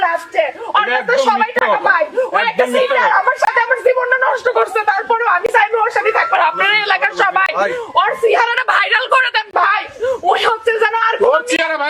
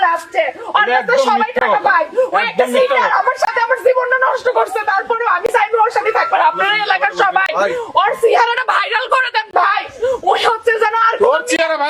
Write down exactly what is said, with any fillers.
লাস্টে অন্যদের সবাই টাকা পায়। ওই একটা সিটার আমার সাথে আমার জীবনটা নষ্ট করছে, তারপরে আমি চাইবো ওর সাথে থাকবো। আপনারা এলাকার সবাই ওর চেহারাটা ভাইরাল করে দেন ভাই, ওই হচ্ছে যেন আর